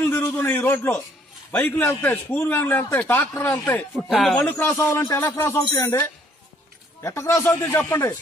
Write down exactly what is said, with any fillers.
తిరుగుతున్నాయి ఈ రోడ్ లో బైకులు వెళ్తాయి, స్కూల్ వ్యాన్లు వెళ్తాయి, ట్రాక్టర్లు వెళ్తాయి. బండ్లు క్రాస్ అవ్వాలంటే ఎలా క్రాస్ అవుతాయండి? ఎట్లా క్రాస్ అవుతాయి చెప్పండి.